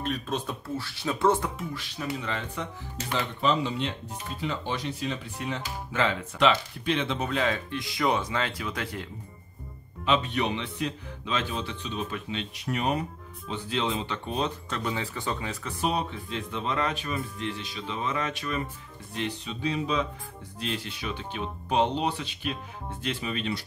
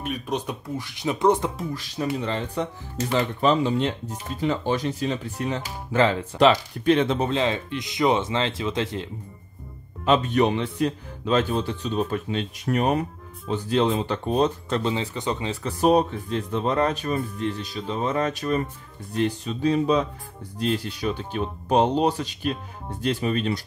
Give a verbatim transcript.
выглядит просто пушечно, просто пушечно, мне нравится. Не знаю, как вам, но мне действительно очень сильно-пресильно нравится. Так, теперь я добавляю еще, знаете, вот эти объемности. Давайте вот отсюда вот начнем. Вот сделаем вот так вот, как бы наискосок, наискосок. Здесь доворачиваем, здесь еще доворачиваем. Здесь сюдымба, здесь еще такие вот полосочки. Здесь мы видим, что